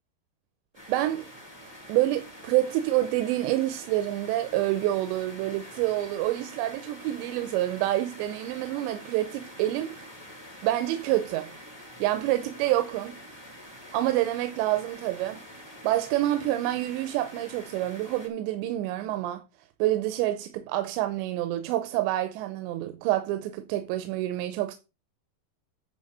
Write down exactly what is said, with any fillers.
Ben böyle pratik o dediğin el işlerinde örgü olur, böyle tığ olur. O işlerde çok iyi değilim sanırım. Daha hiç deneyimlemedim ama pratik elim bence kötü. Yani pratikte yokum. Ama denemek lazım tabii. Başka ne yapıyorum? Ben yürüyüş yapmayı çok seviyorum. Bir hobi midir bilmiyorum ama böyle dışarı çıkıp akşamleyin olur, çok sabah erkenden olur. Kulaklığı takıp tek başıma yürümeyi çok